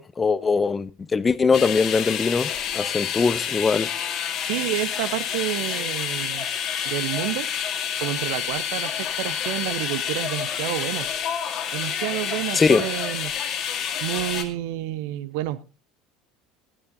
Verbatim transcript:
O, o el vino, también venden vino, hacen tours igual. Sí, esta parte del mundo, como entre la cuarta y la sexta región, la agricultura es demasiado buena. Demasiado buena, Sí, son muy bueno.